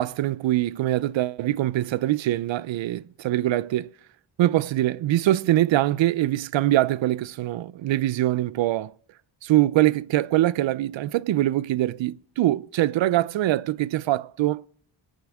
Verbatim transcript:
in cui, come hai detto te, vi compensate a vicenda e, tra virgolette, come posso dire, vi sostenete anche e vi scambiate quelle che sono le visioni un po' su quelle che che quella che è la vita. Infatti volevo chiederti, tu cioè il tuo ragazzo mi hai detto che ti ha fatto